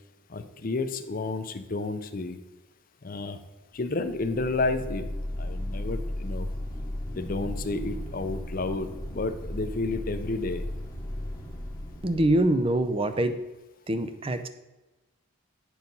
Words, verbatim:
uh, creates wounds you don't see. Uh, Children internalize it. I never, you know, they don't say it out loud, but they feel it every day. Do you know what I think adds